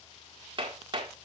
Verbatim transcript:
(no speech)